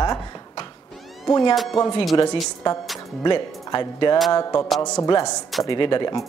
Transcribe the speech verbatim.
punya konfigurasi stat blade. Ada total sebelas, terdiri dari